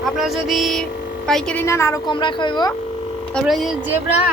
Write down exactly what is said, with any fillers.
আপনারা যদি পাইকারি নেন আরও কম রাখা হইব। তারপরে যে জেব্রা